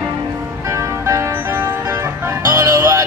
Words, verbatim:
(no speech)